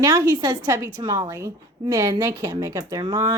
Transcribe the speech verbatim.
Now he says Tubby Tamale. Men, they can't make up their mind.